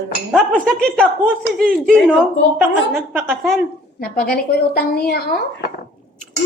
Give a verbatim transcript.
Tapos nakita ko si Gigi, no? Nagpakasal. Napagali ko yung utang niya, oh.